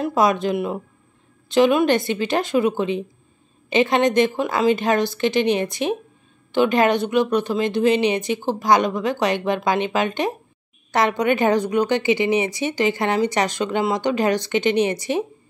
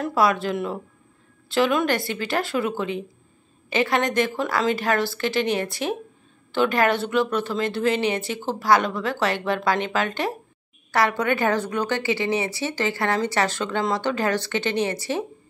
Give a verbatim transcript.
পাওয়ার জন্য। চলুন রেসিপিটা শুরু করি। এখানে দেখুন আমি ঢ্যাঁড়স কেটে নিয়েছি। তো ঢ্যাঁড়সগুলো প্রথমে ধুয়ে নিয়েছি খুব ভালোভাবে কয়েকবার পানি পাল্টে, তারপরে ঢ্যাঁড়সগুলোকে কেটে নিয়েছি। তো এখানে আমি চারশো গ্রাম মতো ঢ্যাঁড়স কেটে নিয়েছি।